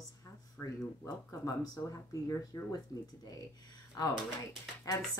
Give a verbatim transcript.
have for you. Welcome. I'm so happy you're here with me today. All right. And